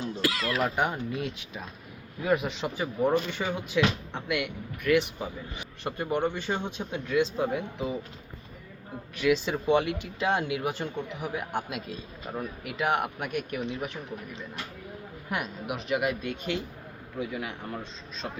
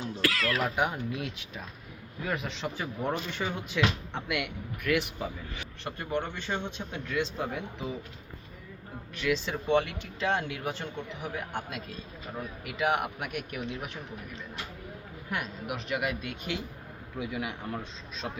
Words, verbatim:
সুন্দর গলাটা নিচটা। ভিউয়ার্স সবচেয়ে বড় বিষয় হচ্ছে আপনি ড্রেস পাবেন, সবচেয়ে বড় বিষয় হচ্ছে আপনি ড্রেস পাবেন। তো ড্রেসের কোয়ালিটিটা নির্বাচন করতে হবে আপনাকেই, কারণ এটা আপনাকে কেউ নির্বাচন করে দিবে না। হ্যাঁ, দশ জায়গায় দেখেই প্রয়োজনে আমার শপে